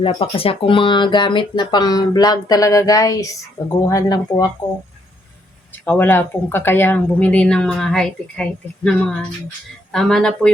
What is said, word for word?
Wala pa kasi akong mga gamit na pang vlog talaga guys. Baguhan lang po ako. Tsaka wala pong kakayahang bumili ng mga high-tech high-tech na mga ano. Tama na po yung